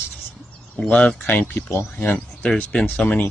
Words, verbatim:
love kind people, and there's been so many